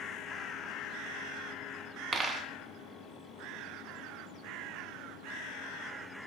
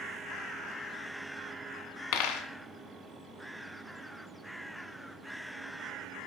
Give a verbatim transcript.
(no speech)